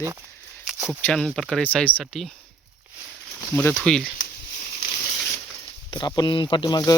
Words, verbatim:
खूप छान प्रकारे साईजसाठी मदत होईल. तर आपण पाठीमागं